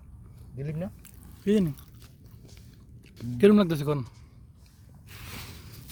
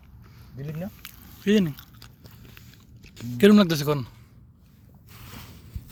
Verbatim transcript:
দিলি না? কি জানি কিরম লাগতেছে কোন?